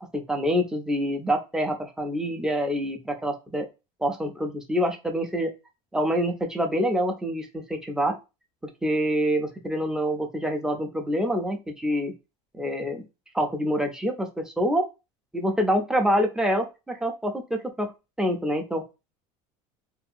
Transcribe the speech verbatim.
assentamentos e dar terra para a família e para que elas puder, possam produzir. Eu acho que também seria, é uma iniciativa bem legal assim, de se incentivar, porque você querendo ou não, você já resolve um problema, né, que é de, é, de falta de moradia para as pessoas, e você dá um trabalho para elas, para que elas possam ter o seu próprio sustento, né? Então,